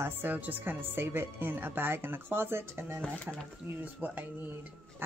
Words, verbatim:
Uh, so just kind of save it in a bag in the closet, and then I kind of use what I need